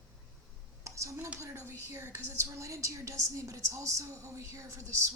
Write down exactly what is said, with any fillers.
So I'm going to put it over here because it's related to your destiny, but it's also over here for the sword.